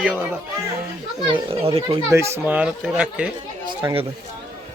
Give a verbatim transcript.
ਆ ਦੇਖੋ ਇਦਾਂ ਹੀ ਸਮਾਨ ਤੇ ਰੱਖ ਕੇ ਸੰਗਤ